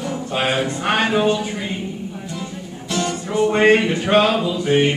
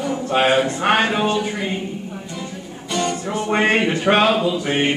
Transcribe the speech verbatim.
by a kind old tree. Throw away your troubles, baby.